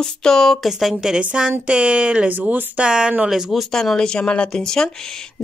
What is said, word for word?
gusto, que está interesante, les gusta, no les gusta, no les llama la atención.